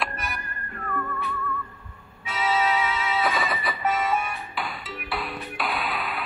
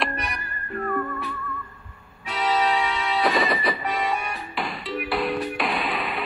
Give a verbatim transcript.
(no speech)